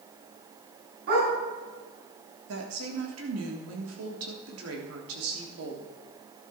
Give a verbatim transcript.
That same afternoon, Wingfold took the draper to see Pole.